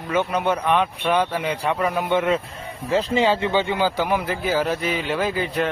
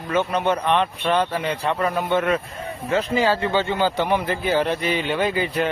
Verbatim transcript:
Block number આઠ સાત અને છાપરા નંબર દસ ની આજુબાજુમાં તમામ જગ્યાએ હરાજી લેવાઈ ગઈ છે।